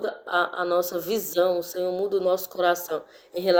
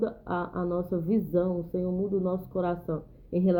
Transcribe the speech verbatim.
a, a nossa visão, Senhor, muda o nosso coração em relação